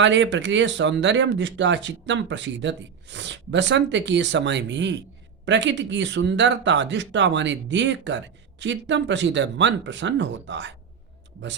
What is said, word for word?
काले प्रकृति सौंदर्यम दृष्ट्वा चित्तम प्रसीदति। बसंत के समय में प्रकृति की सुंदरता दृष्टा माने देखकर चित्तम प्रसीद मन प्रसन्न होता है।